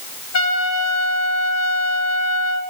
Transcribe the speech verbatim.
(no speech)